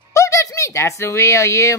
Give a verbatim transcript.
Oh, that's me. That's the real you.